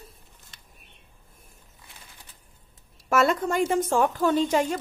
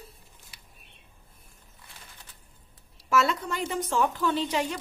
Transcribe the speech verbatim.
पालक हमारी एकदम सॉफ्ट होनी चाहिए,